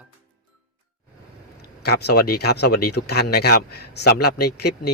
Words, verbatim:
ครับสวัสดีครับสวัสดีทุกท่านนะครับสำหรับในคลิปนี้